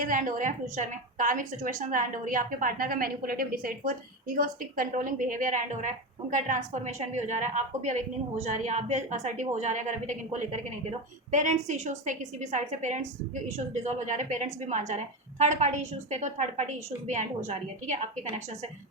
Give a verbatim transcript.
And हो रहे हैं फ्यूचर में, कार्मिक सिचुएशंस एंड हो रही है, आपके पार्टनर का manipulative, डिसाइडफुल, egoistic, controlling behaviour and हो रहा है, उनका ट्रांसफॉर्मेशन भी हो जा रहा है, आपको भी अवेकनिंग हो जा रही है, आप भी असर्टिव हो जा रहे हैं अगर अभी तक इनको लेकर के नहीं थे तो। पेरेंट्स इशूज़ थे किसी भी साइड से, पेरेंट्स इशूज़ डिजॉल्व हो जा रहे हैं, पेरेंट्स भी मान जा रहे हैं। थर्ड पार्टी इशूज़ थे तो थर्ड पार्टी इशूज़ भी एंड हो जा रही है, ठीक है, आपके कनेक्शन से।